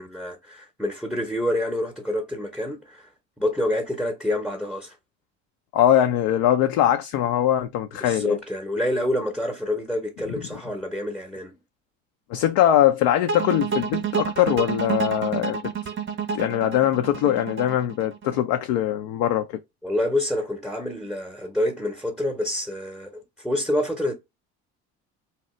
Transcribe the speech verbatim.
من فود ريفيور يعني، ورحت جربت المكان. بطني وجعتني تلات ايام بعدها اصلا. اه يعني لو بيطلع عكس ما هو انت متخيل يعني. بالظبط، يعني قليل قوي لما تعرف الراجل ده بيتكلم صح ولا بيعمل اعلان. بس انت في العادي بتاكل في البيت اكتر ولا بت... يعني دايما بتطلب يعني دايما بتطلب اكل من بره وكده؟ والله بص، انا كنت عامل آه، دايت من فتره، بس آه، في وسط بقى فتره